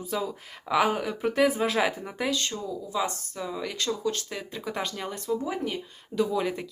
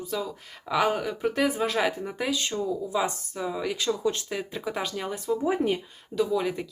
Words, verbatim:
А проте зважайте на те, що у вас, якщо ви хочете трикотажні, але свободні, доволі такі,